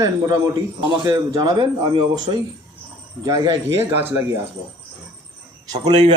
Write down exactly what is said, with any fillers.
মোটামুটি আমাকে জানাবেন, আমি অবশ্যই জায়গায় গিয়ে গাছ লাগিয়ে আসবো। সকলেই